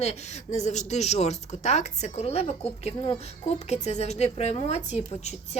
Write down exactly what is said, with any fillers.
Не, не завжди жорстко, так? Це королева кубків. Ну, кубки – це завжди про емоції, почуття.